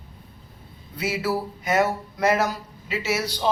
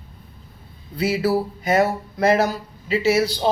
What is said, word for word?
We do have, madam, details